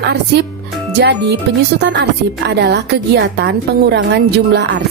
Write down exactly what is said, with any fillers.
Arsip. Jadi, penyusutan arsip adalah kegiatan pengurangan jumlah arsip